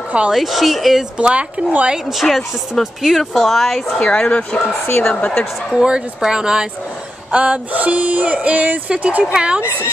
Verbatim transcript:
collie. She is black and white, and she has just the most beautiful eyes here. I don't know if you can see them, but they're just gorgeous brown eyes. Um, she is fifty-two pounds.